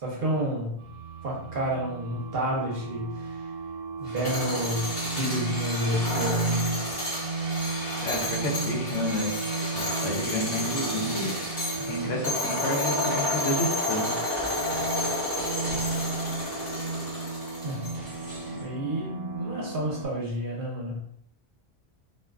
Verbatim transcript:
Só ficam com a cara num tablet, vendo vídeos no YouTube. É, fica triste, né? Vai chegando mais de vídeo. Quem cresce aqui para a gente fazer do esforço. Aí não é só nostalgia, né, mano?